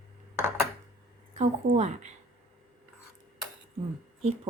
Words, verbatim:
ข้าวคั่วพริกผ